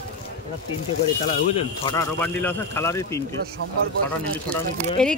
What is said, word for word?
তিনটে করে কালার বুঝলেন, ছটা আরো বান্ডিল আছে, কালারে তিনটে, ছটা নিলে ছটা নিতে হবে। এর